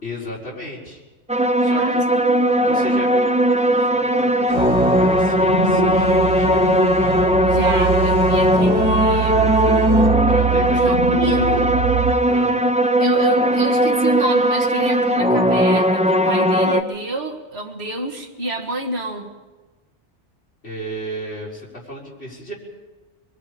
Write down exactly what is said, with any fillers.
Exatamente. Só que você já viu Já, eu vi aquele. Eu, eu, eu esqueci o nome, mas que ele entra na caverna, que o pai dele é Deus, é um Deus e a mãe não. É, você tá falando de Persídia?